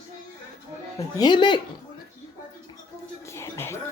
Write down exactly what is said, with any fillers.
Yemek. Yemek.